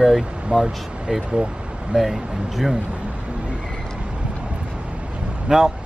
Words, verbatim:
February, March, April, May, and June. Now,